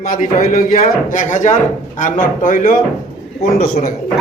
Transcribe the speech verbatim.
মাদিটা হইল গিয়া এক হাজার আর নটটা হইল পনেরোশো টাকা।